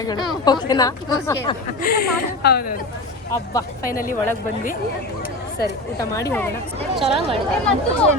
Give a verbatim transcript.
ಓಕೆನಾ? ಹೌದೌದು. ಹಬ್ಬ ಫೈನಲಿ ಒಳಗೆ ಬಂದ್ವಿ. ಸರಿ, ಊಟ ಮಾಡಿ ಹೋಗೋಣ. ಚೆನ್ನಾಗಿ ಮಾಡಿದೆ.